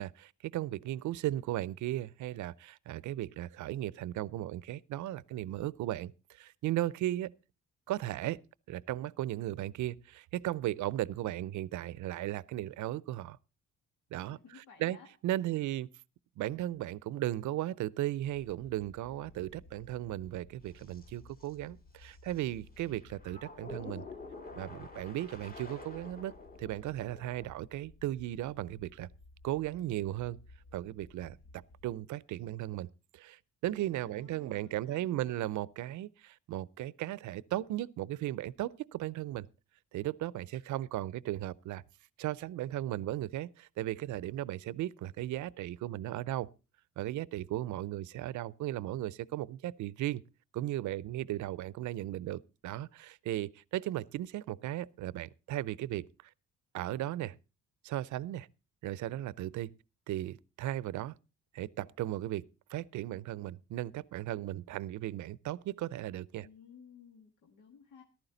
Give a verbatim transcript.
là cái công việc nghiên cứu sinh của bạn kia, hay là, à, cái việc là khởi nghiệp thành công của một bạn khác, đó là cái niềm mơ ước của bạn. Nhưng đôi khi á, có thể là trong mắt của những người bạn kia, cái công việc ổn định của bạn hiện tại lại là cái niềm ao ước của họ. Đó, Ừm, vậy đấy, á? nên thì bản thân bạn cũng đừng có quá tự ti hay cũng đừng có quá tự trách bản thân mình về cái việc là mình chưa có cố gắng. Thay vì cái việc là tự trách bản thân mình và bạn biết là bạn chưa có cố gắng hết mức, thì bạn có thể là thay đổi cái tư duy đó bằng cái việc là cố gắng nhiều hơn vào cái việc là tập trung phát triển bản thân mình. Đến khi nào bản thân bạn cảm thấy mình là một cái một cái cá thể tốt nhất, một cái phiên bản tốt nhất của bản thân mình, thì lúc đó bạn sẽ không còn cái trường hợp là so sánh bản thân mình với người khác. Tại vì cái thời điểm đó bạn sẽ biết là cái giá trị của mình nó ở đâu, và cái giá trị của mọi người sẽ ở đâu. Có nghĩa là mỗi người sẽ có một cái giá trị riêng, cũng như bạn ngay từ đầu bạn cũng đã nhận định được. Đó, thì nói chung là chính xác một cái á là bạn thay vì cái việc ở đó nè, so sánh nè, rồi sau đó là tự ti, thì thay vào đó hãy tập trung vào cái việc phát triển bản thân mình, nâng cấp bản thân mình thành cái phiên bản tốt nhất có thể là được nha. Ừm, cũng đúng ha.